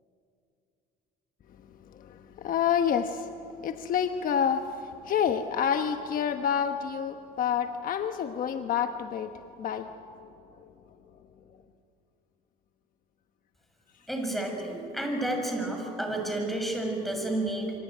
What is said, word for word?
Uh, yes, it's like, uh, hey, I care about you, but I'm also going back to bed. Bye. Exactly. And that's enough. Our generation doesn't need